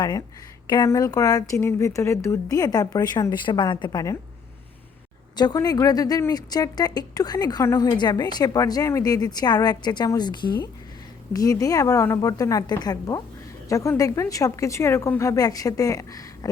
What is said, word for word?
পারেন। ক্যারামেল করা চিনির ভেতরে দুধ দিয়ে তারপরে সন্দেশটা বানাতে পারেন। যখন এই গুঁড়া দুধের মিক্সচারটা একটুখানি ঘন হয়ে যাবে সে পর্যায়ে আমি দিয়ে দিচ্ছি আরও এক চা চামচ ঘি। ঘি দিয়ে আবার অনবরত নাড়তে থাকবো। যখন দেখবেন সব কিছু এরকমভাবে একসাথে